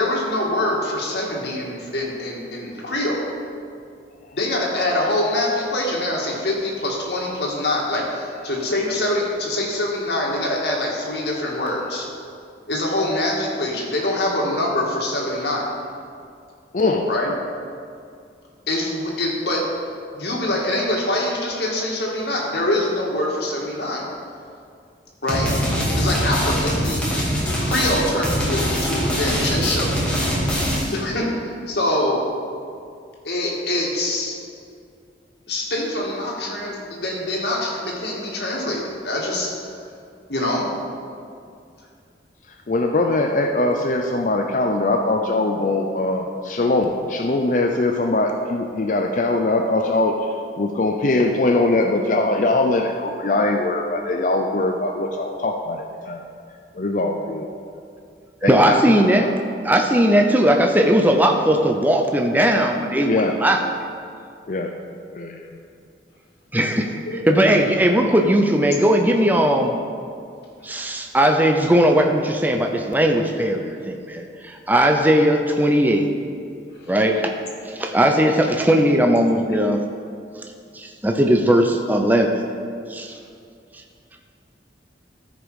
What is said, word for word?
There is no word for seventy in, in, in, in Creole. They got to add a whole math equation. They got to say fifty plus twenty plus nine. Like, to say seventy, to say seventy-nine, they got to add like three different words. It's a whole math equation. They don't have a number for seventy-nine. Mm. Right? It's, it, but you be like, in English, why you just can't say seventy-nine? There is no word for seventy-nine. Right? It's like African Creole term. So it, it's things are not trans. They they're not. They can't be translated. I just, you know. When the brother had uh, said something about a calendar, I thought y'all was gonna uh, Shalom. Shalom had said something about he, he got a calendar. I thought y'all was gonna pinpoint on that, but y'all y'all let it go. Y'all ain't worried about that. Y'all was worried about what y'all talk about every time. But it's all good. No, I seen that. I seen that too. Like I said, it was a lot for us to walk them down, but they weren't allowed. Yeah. yeah. But hey, hey, real quick, YouTube man, go and give me um Isaiah. Just going on what you're saying about this language barrier thing, man. Isaiah twenty-eight, right? Isaiah chapter twenty-eight. I'm almost there. I think it's verse eleven.